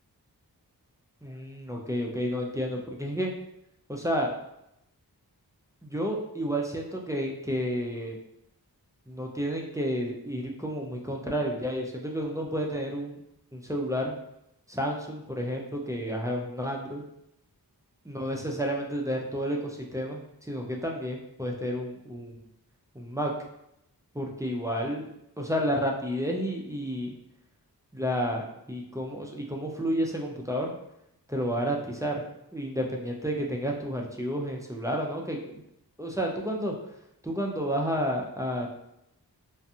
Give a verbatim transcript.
Mm, ok, ok, no entiendo, porque es que, o sea, yo igual siento que, que no tienen que ir como muy contrario, ya, yo siento que uno puede tener un, un celular Samsung, por ejemplo, que haga un Android, no necesariamente tener todo el ecosistema, sino que también puedes tener un, un, un Mac, porque igual, o sea, la rapidez y, la, y, cómo, y cómo fluye ese computador, te lo va a garantizar, independiente de que tengas tus archivos en celular o no. Que, o sea, tú cuando, tú cuando vas a, a